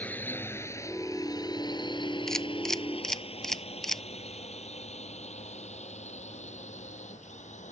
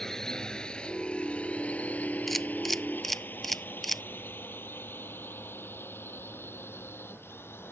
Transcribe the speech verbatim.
(no speech)